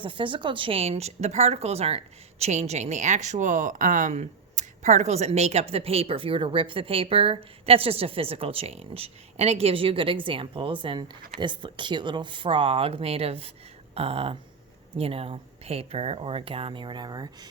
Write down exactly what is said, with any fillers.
a physical change, the particles aren't changing. The actual um, particles that make up the paper, if you were to rip the paper, that's just a physical change. And it gives you good examples. And this cute little frog made of, uh, you know, paper, origami or whatever.